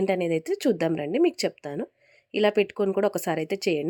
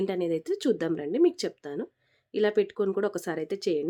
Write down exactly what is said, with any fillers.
ఏంటనేది అయితే చూద్దాం రండి, మీకు చెప్తాను. ఇలా పెట్టుకొని కూడా ఒకసారి అయితే చేయండి.